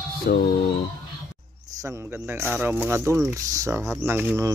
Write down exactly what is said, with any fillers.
So isang magandang araw mga dul sa lahat ng